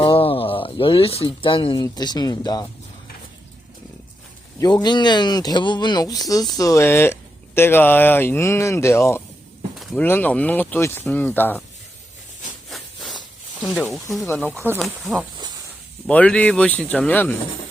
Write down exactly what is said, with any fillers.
어, 열릴 수 있다는 뜻입니다. 여기는 대부분 옥수수에 때가 있는데요. 물론 없는 것도 있습니다. 근데 옥수수가 너무 커서 멀리 보시자면